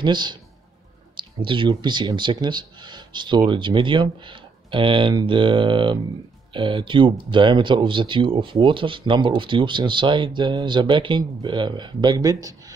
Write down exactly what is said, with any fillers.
thickness, which is your P C M thickness, storage medium, and um, uh, tube diameter of the tube of water, number of tubes inside uh, the backing uh, back bed,